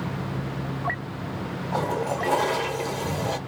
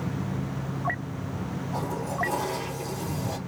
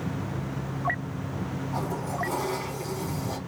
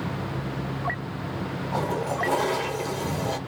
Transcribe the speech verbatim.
(no speech)